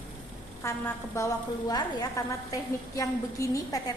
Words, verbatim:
karena ke bawah keluar ya, karena teknik yang begini P T